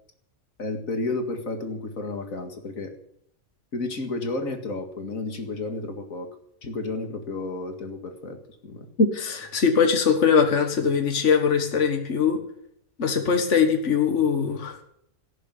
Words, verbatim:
È il periodo perfetto con cui fare una vacanza, perché più di cinque giorni è troppo, e meno di cinque giorni è troppo poco. cinque giorni è proprio il tempo perfetto, secondo me. Sì, poi ci sono quelle vacanze dove dici, eh, vorrei stare di più, ma se poi stai di più, uh,